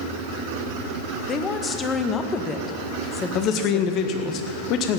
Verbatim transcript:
They want stirring up a bit, said the Of the three individuals, which has